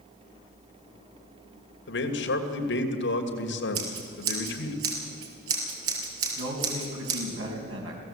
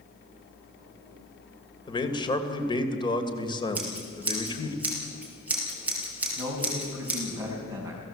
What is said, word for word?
The man sharply bade the dogs be silent, and they retreated. No one could be better than I.